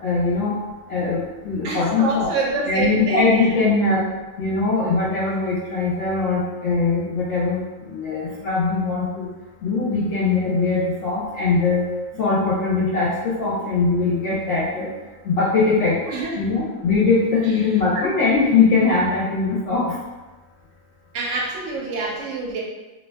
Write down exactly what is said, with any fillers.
uh, you know, uh, Of course, with the same and thing. as you can, uh, you know, whatever moisturizer or uh, whatever uh, scrub you want to do, we can uh, wear the socks, and the salt water will touch the socks and you will get that uh, bucket effect. You know, we dip the feet in bucket and we can have that in the socks. Absolutely, absolutely.